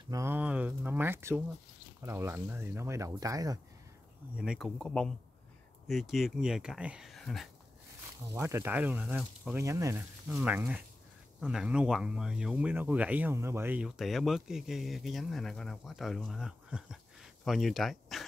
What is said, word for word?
nó nó mát xuống đó. Bắt đầu lạnh đó thì nó mới đậu trái thôi. Giờ này cũng có bông đi chia cũng về cái nè, quá trời trái luôn nè, thấy không? Có cái nhánh này nè, nó nặng nè, nó nặng nó quằn mà dù không biết nó có gãy không nữa, bởi vì vụ tỉa bớt cái cái cái nhánh này nè, coi nào quá trời luôn nè, không? Coi như trái.